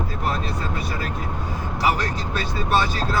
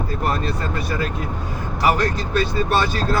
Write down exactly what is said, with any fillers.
Bu hani sen meşereki kavga gitmişti başı